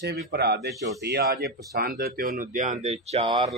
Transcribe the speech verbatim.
ਕਿਸੇ ਵੀ ਭਰਾ ਦੇ ਝੋਟੀ ਆ ਜੇ ਪਸੰਦ ਤੇ ਉਹਨੂੰ ਦਿਆਂ ਦੇ ਚਾਰ